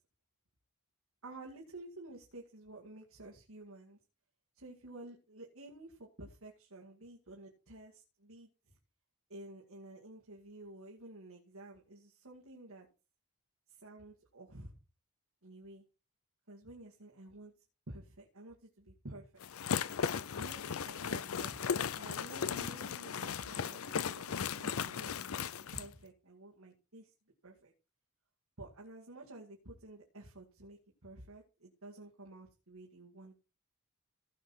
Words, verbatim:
Our little little mistakes is what makes us humans. So if you are l- aiming for perfection, be it on a test, be it in in an interview or even an exam, is something that sounds off in a way. Because when you're saying I want perfect, I want it to be perfect. Perfect. I want my this to be perfect. But and as much as they put in the effort to make it perfect, it doesn't come out the way they want.